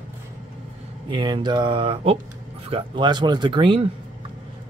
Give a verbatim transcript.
And, uh, oh, I forgot. The last one is the green.